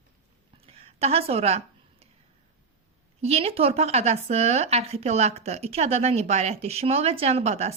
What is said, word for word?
Daha sonra Yeni Torpaq adası arxipelagdır. İki adadan ibarətdir. Şimal və Cənub adası.